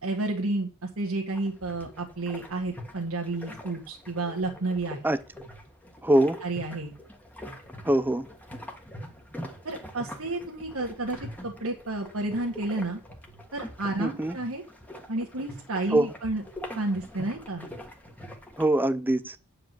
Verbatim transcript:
Evergreen असे जे काही प आपले आहेत पंजाबी सूट्स किंवा लखनवी आहे, अच्छा. हो. साडी आहे. हो, हो. तर असे तुम्ही क कदाचित कपडे प परिधान केले ना, तर आराम हं, हं. पण आहे आणि थोडी हो. स्टाईल पण छान दिसते नाही का? हो, अगदीच.